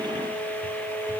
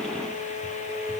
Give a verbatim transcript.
(no speech)